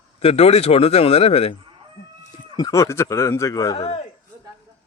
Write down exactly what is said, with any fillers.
त्यो डोरी छोड्नु चाहिँ हुँदैन फेरि डोरी छोडेर चाहिँ गयो फेरि